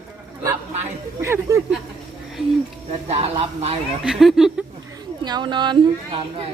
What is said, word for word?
หลับในจะจะหลับในเหรอเงานอน